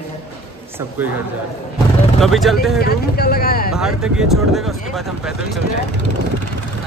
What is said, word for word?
सब कोई घर जा रहा है, तो अभी चलते हैं रूम, बाहर तक ये छोड़ देगा, उसके बाद हम पैदल चलते हैं।